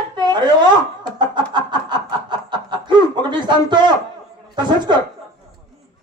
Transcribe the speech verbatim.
अरे वा मग मी सांगतो तसंच कर.